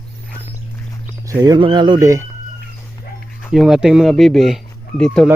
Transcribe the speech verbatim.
So yun mga lodi, yung ating mga bibi dito lang